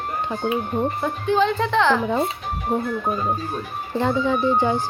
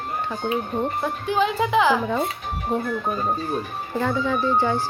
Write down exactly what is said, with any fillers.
ঠাকুরের ভোগ সত্যি বলছো তো তোমরাও গ্রহণ করবে। রাধে রাধে, জয় শ্রী